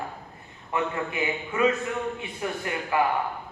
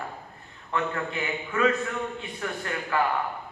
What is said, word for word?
어떻게 그럴 수 있었을까?